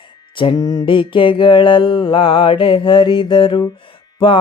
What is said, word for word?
ಚಂಡಿಕೆಗಳಲ್ಲಾಡೆ ಹರಿದರು